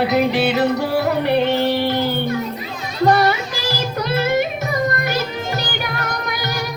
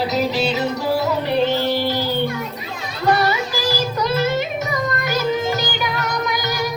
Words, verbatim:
மகிழ்ந்திருந்தோமே